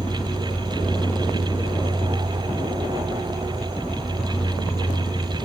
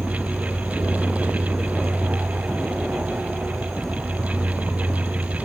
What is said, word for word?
(no speech)